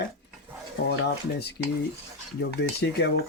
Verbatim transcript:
और आपने इसकी जो बेसिक है वो